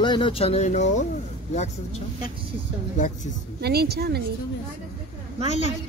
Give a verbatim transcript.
Layno chanayno yaksischa. Yaksischa. Yaksischa. Manin chamani. Mayla.